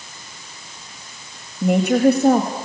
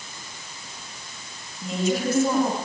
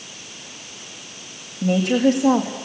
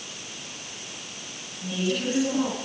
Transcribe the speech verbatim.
Nature herself